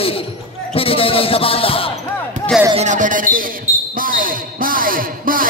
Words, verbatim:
Kini gagal sa banda. Jersey number nineteen. Mai, Mai, Mai.